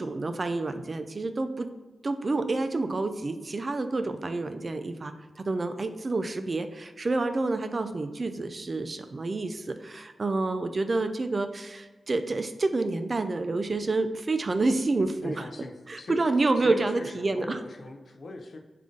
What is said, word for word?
懂的翻译软件，其实都不都不用 A I 这么高级，其他的各种翻译软件一发，它都能哎自动识别，识别完之后呢，还告诉你句子是什么意思。嗯、我觉得这个这这这个年代的留学生非常的幸福，非常幸福。不知道你有没有这样的体验呢？我也是